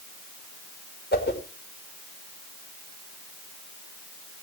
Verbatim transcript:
(no speech)